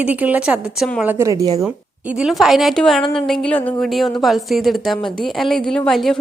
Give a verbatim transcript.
രീതിക്കുള്ള ചതച്ച മുളക് റെഡിയാകും. ഇതിലും ഫൈനായിട്ട് വേണമെന്നുണ്ടെങ്കിൽ ഒന്നും കൂടി ഒന്ന് പൾസ് ചെയ്തെടുത്താൽ മതി. അല്ല ഇതിലും വലിയ